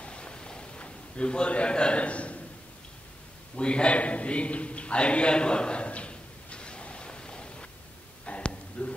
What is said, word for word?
Before letters, we had the idea to utter.